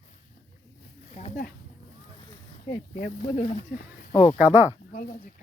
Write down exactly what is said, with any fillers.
কাদা এই পেপ বলে আছে ও কাদা